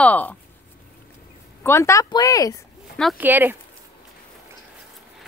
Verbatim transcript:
Contá pues. No quiere.